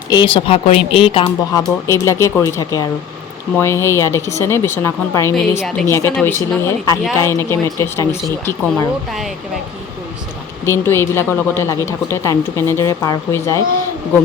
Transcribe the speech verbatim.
এই চফা কৰিম, এই কাম বহাব, এইবিলাকেই কৰি থাকে আৰু। মই সেই ইয়াত দেখিছেনে বিচনাখন পাৰি মেলি ধুনীয়াকৈ থৈছিলোঁহে, আহি তাই এনেকৈ মেট্ৰেছ দাঙিছেহি। কি ক'ম আৰু, দিনটো এইবিলাকৰ লগতে লাগি থাকোঁতে টাইমটো কেনেদৰে পাৰ হৈ যায় গম